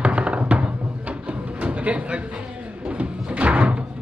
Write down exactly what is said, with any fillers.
Okay.